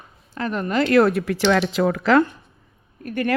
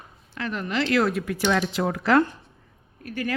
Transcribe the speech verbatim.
അതൊന്ന് യോജിപ്പിച്ച് വരച്ചു കൊടുക്കാം. ഇതിനെ